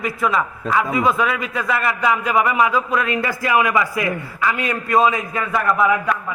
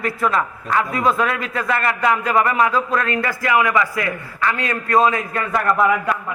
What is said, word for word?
দিচ্ছ না আর দুই বছরের ভিতরে জায়গার দাম যেভাবে মাধবপুরের ইন্ডাস্ট্রি আউনে বাড়ছে আমি এমপি অনেক জায়গা বাড়ার দাম